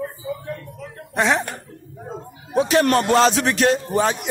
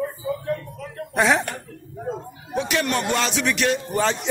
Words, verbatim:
Eh eh. Okay, mo Buazubike.